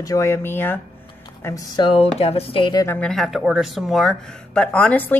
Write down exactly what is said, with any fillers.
Joya Mia. I'm so devastated. I'm gonna have to order some more. But honestly,